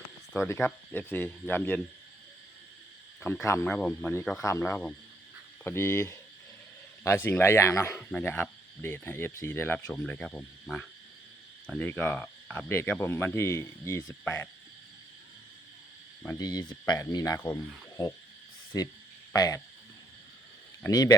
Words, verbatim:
สวัสดีครับ เอฟ ซี ยามเย็นค่ำๆครับผมวันนี้ก็ค่ำแล้วครับผมพอดีหลายสิ่งหลายอย่างเนาะไม่ได้อัปเดตให้ เอฟ ซี ได้รับชมเลยครับผมมาวันนี้ก็อัปเดตครับผมวันที่ยี่สิบแปดวันที่ยี่สิบแปดมีนาคมหกสิบแปดอันนี้แบบ